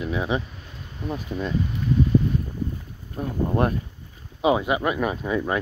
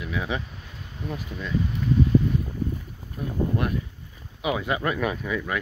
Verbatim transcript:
now though, I must admit. Oh my word. Oh, is that right? No, it ain't rain.